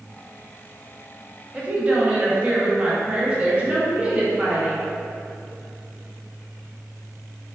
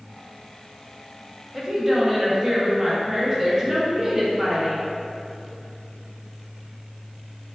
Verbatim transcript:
If you don't interfere with my prayers, there's no need in fighting.